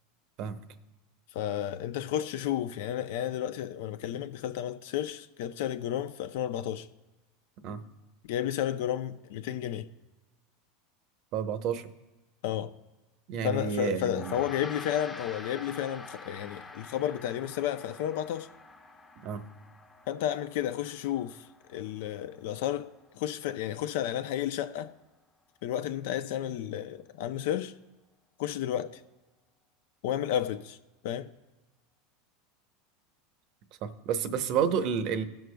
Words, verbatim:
فاهمك. فانت خش شوف يعني. انا يعني أنا دلوقتي وانا بكلمك دخلت عملت سيرش، كتبت سعر الجرام في ألفين وأربعتاشر، اه. جايب لي سعر الجرام ميتين جنيه. ب أربعتاشر. اه. فانا ف- يعني ف- فهو جايب لي فعلا، هو جايب لي فعلا خ- يعني الخبر بتاع اليوم السابع في ألفين وأربعتاشر. اه. فانت اعمل كده، خش شوف ال- الاثار، خش في يعني خش على اعلان حقيقي لشقه في الوقت اللي انت عايز تعمل آه، عنه سيرش. خش دلوقتي واعمل افريج، فاهم؟ صح، بس بس برضه